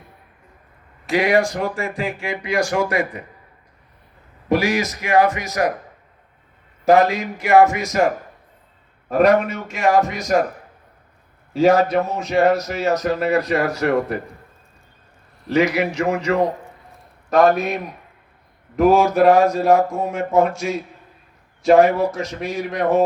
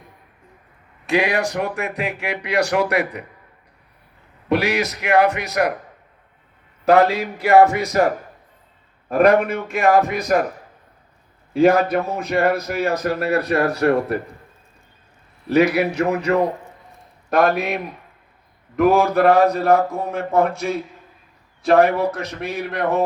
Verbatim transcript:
के एस होते थे, के पी एस होते थे, पुलिस के ऑफिसर, तालीम के ऑफिसर, रेवेन्यू के ऑफिसर या जम्मू शहर से या श्रीनगर शहर से होते थे। लेकिन जो जो तालीम दूर दराज इलाकों में पहुंची, चाहे वो कश्मीर में हो,